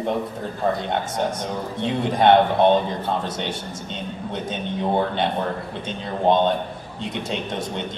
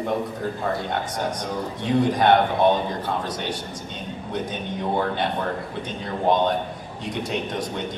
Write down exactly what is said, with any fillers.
Both third-party access, so you would have all of your conversations in within your network, within your wallet. You could take those with you.